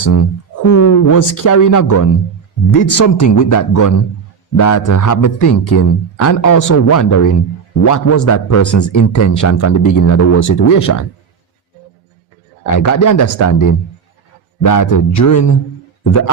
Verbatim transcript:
who was carrying a gun did something with that gun that uh, have me thinking and also wondering what was that person's intention from the beginning of the whole situation. I got the understanding that uh, during the